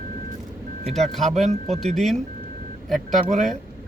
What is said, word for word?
এটা খাবেন প্রতিদিন একটা করে